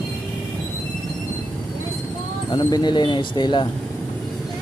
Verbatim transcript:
Anong binili ni Estela?